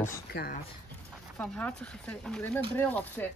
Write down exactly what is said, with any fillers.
Kaart. Van harte gefeliciteerd. Ik moet even mijn bril opzetten.